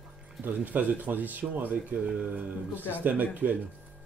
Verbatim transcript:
Dans une phase de transition avec euh, le système actuel.